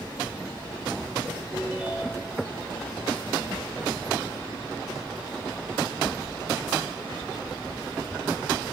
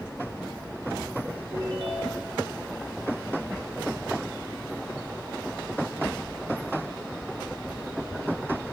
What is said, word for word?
(no speech)